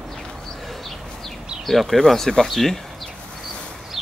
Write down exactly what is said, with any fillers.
Et après, ben, c'est parti.